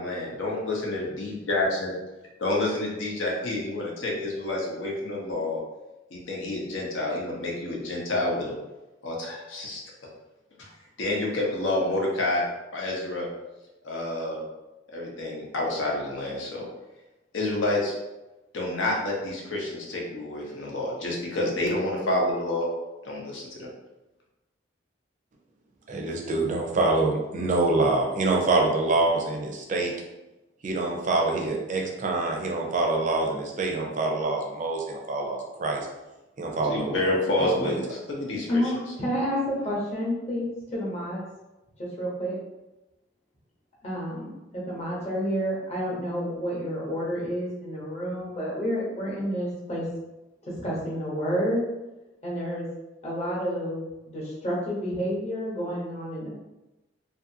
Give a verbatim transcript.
land. Don't listen to D Jackson. Don't listen to D J. He, he want to take Israelites away from the law. He think he a Gentile. He want to make you a Gentile with him. All types of stuff. Daniel kept the law. Mordecai, Ezra, uh, everything outside of the land. So Israelites, do not let these Christians take you away from the law. Just because they don't want to follow the law, don't listen to them. Hey, this dude don't follow no law. He don't follow the laws in his state. He don't follow, he's an ex-con. He don't follow laws in his state. He don't follow laws of Moses. He don't follow laws of Christ. He don't follow so bearing false witness. Look at these Christians. Can I ask a question, please, to the mods, just real quick? Um, if the mods are here, I don't know what your order is in the room, but we're we're in this place discussing the word, and there's a lot of destructive behavior going on in the